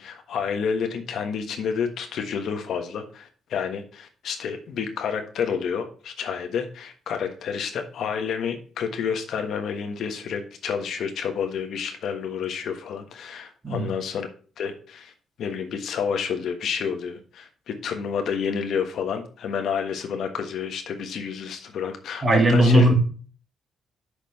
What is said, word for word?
Ailelerin kendi içinde de tutuculuğu fazla. Yani işte bir karakter oluyor hikayede. Karakter işte ailemi kötü göstermemeliyim diye sürekli çalışıyor, çabalıyor, bir şeylerle uğraşıyor falan. Ondan Evet. sonra de ne bileyim bir savaş oluyor, bir şey oluyor. Bir turnuvada yeniliyor falan. Hemen ailesi buna kızıyor. İşte bizi yüzüstü bırak. Ailenin Hatta şey onuru.